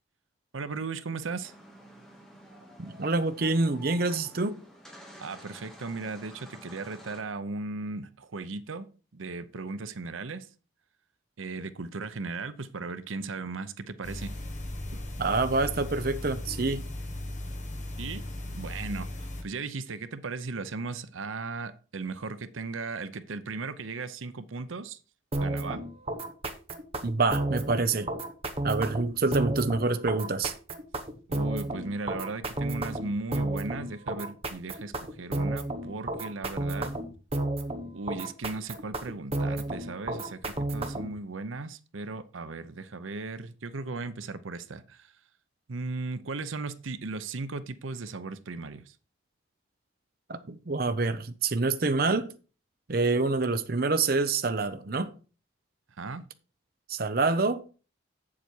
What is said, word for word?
Hola, Bruce, ¿cómo estás? Hola Joaquín, bien, gracias. ¿Y tú? Ah, perfecto. Mira, de hecho te quería retar a un jueguito de preguntas generales, eh, de cultura general, pues para ver quién sabe más. ¿Qué te parece? Ah, va, está perfecto. Sí, Y bueno, pues ya dijiste, ¿qué te parece si lo hacemos a el mejor que tenga, el que el primero que llegue a cinco puntos, gana, va? va, me parece. A ver, suéltame tus mejores preguntas. Uy, pues mira, la verdad que tengo unas muy buenas. Deja ver y deja escoger una porque la verdad, uy, es que no sé cuál preguntarte, ¿sabes? O sea, creo que todas son muy buenas, pero a ver, deja ver. Yo creo que voy a empezar por esta. Mm, ¿cuáles son los, ti- los cinco tipos de sabores primarios? A a ver, si no estoy mal, eh, uno de los primeros es salado, ¿no? Ajá, Salado,